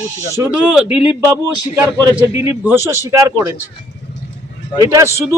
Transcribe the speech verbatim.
শুধু দিলীপ বাবু স্বীকার করেছে, দিলীপ ঘোষও স্বীকার করেছে। এটা শুধু